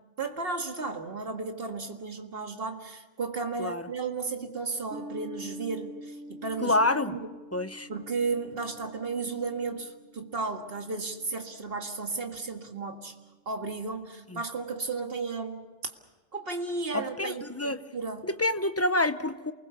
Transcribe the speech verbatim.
Pa para ajudar, não era obrigatório, mas foi mesmo para ajudar com a câmara, Claro. para ela não sentir tão só e para nos ver e para nos Claro, pois. porque lá está também o isolamento total, que às vezes certos trabalhos que são cem por cento remotos obrigam, Sim. faz com que a pessoa não tenha companhia, Ou não tenha depende de cultura. depende do trabalho, porque